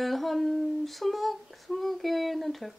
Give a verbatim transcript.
한 스무, 스무 개는 될